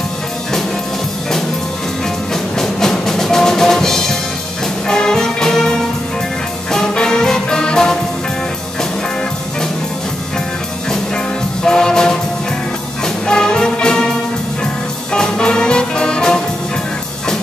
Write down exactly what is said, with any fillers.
(no speech)